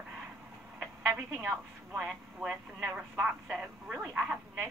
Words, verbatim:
everything else went with no response. So really, I have no